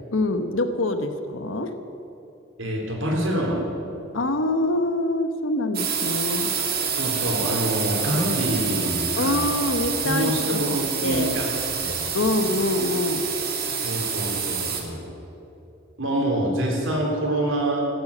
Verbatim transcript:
うん、どこですか？ああ、そうなんですね。そうそう、あの、ガウディがああ、見たいと思っこの人の家て。だったんで。うんうんうん。そうそうそうそう。ま、もう絶賛コロナ